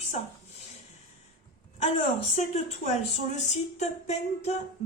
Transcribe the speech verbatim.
Ça. Alors, cette toile sur le site Paint